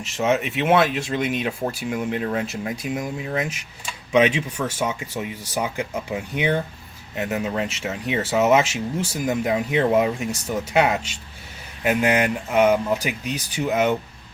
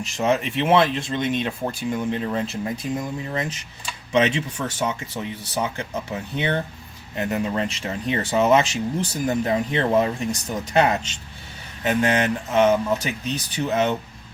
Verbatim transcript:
So if you want, you just really need a fourteen millimeter wrench and nineteen millimeter wrench. But I do prefer sockets, so I'll use a socket up on here and then the wrench down here. So I'll actually loosen them down here while everything is still attached. And then um, I'll take these two out